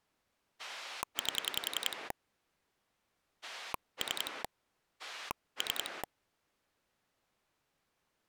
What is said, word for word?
(no speech)